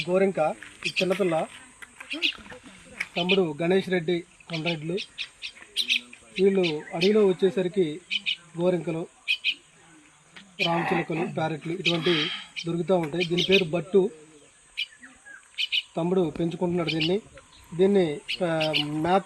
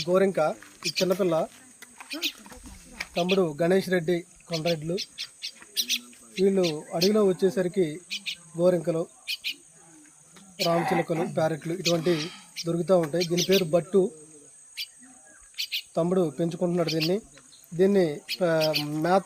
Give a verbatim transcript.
గోరింక ఈ చిన్నపిల్ల తమ్ముడు గణేష్ రెడ్డి కొండరెడ్లు వీళ్ళు అడవిలో వచ్చేసరికి గోరింకలు రామచిలుకలు ప్యారెట్లు ఇటువంటి దొరుకుతూ ఉంటాయి. దీని పేరు బట్టు. తమ్ముడు పెంచుకుంటున్నాడు దీన్ని దీన్ని మేత